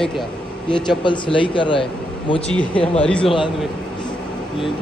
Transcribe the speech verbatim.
क्या ये चप्पल सिलाई कर रहा है, मोची है हमारी ज़ुबान में ये